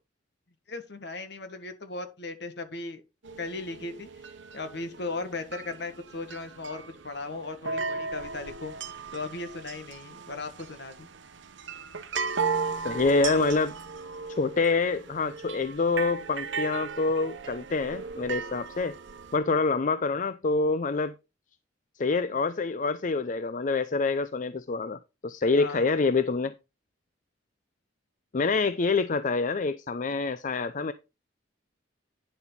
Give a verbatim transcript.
ये सुना ही नहीं, मतलब ये तो बहुत लेटेस्ट अभी कल ही लिखी थी। अभी इसको और बेहतर करना है, कुछ सोच रहा हूँ इसमें और कुछ बढ़ाऊँ और थोड़ी बड़ी कविता लिखूँ। तो अभी ये सुना ही नहीं, पर आपको सुना दी। सही है यार, मतलब छोटे, हाँ छो, एक दो पंक्तियां तो चलते हैं मेरे हिसाब से, पर थोड़ा लंबा करो ना तो मतलब सही है, और सही और सही हो जाएगा, मतलब ऐसा रहेगा सोने पे सुहागा। तो सही लिखा है हाँ। यार ये भी तुमने। मैंने एक ये लिखा था यार, एक समय ऐसा आया था, मैं